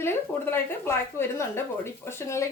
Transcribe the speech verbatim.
ഇതിൽ കൂടുതലായിട്ട് ബ്ലാക്ക് വരുന്നുണ്ട് ബോഡി പോർഷനിലേക്ക്